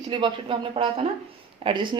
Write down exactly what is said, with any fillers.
पिछली वर्कशीट में हमने पढ़ा था ना, एडजेसेंट